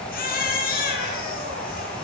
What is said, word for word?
(no speech)